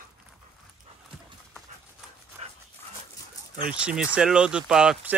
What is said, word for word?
열심히 샐러드 바